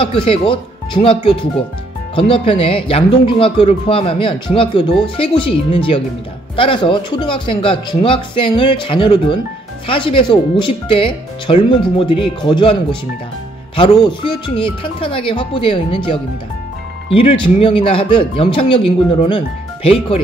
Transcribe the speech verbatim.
중학교 세 곳, 중학교 두 곳, 건너편에 양동중학교를 포함하면 중학교도 세 곳이 있는 지역입니다. 따라서 초등학생과 중학생을 자녀로 둔 사십에서 오십 대 젊은 부모들이 거주하는 곳입니다. 바로 수요층이 탄탄하게 확보되어 있는 지역입니다. 이를 증명이나 하듯 염창역 인근으로는 베이커리,